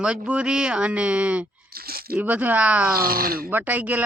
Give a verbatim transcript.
મજબૂરી અને એ બધું આ બટાઈ ગયેલા